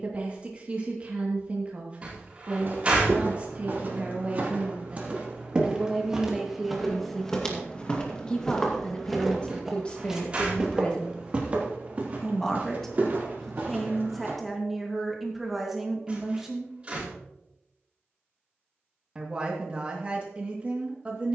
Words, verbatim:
the best excuse you can think of for not taking her away from one thing. Like whenever you may feel things slip away, keep up and appear in good spirits in the present. Oh, Margaret. He came and sat down near her, improvising emotion. My wife and I had anything of the